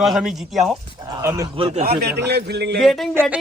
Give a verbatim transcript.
અમે જીત્યા હો અમે ગોલ કરી બેટિંગ લે ફિલ્ડિંગ લે બેટિંગ બેટિંગ